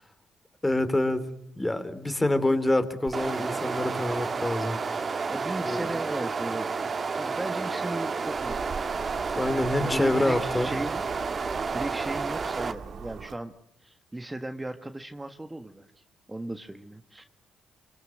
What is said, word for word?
Evet, evet. Ya bir sene boyunca artık o zaman insanları tanımak lazım. Ya bir Ee, sene, evet, evet. Ya bence bir senelik çok mantıklı. aynen, hem Hani böyle çevre direkt artar. şeyin direkt şeyin yoksa eğer, yani şu an liseden bir arkadaşım varsa o da olur belki. Onu da söyleyeyim. Yani.